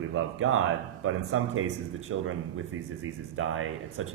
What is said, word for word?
love God, but in some cases the children with these diseases die at such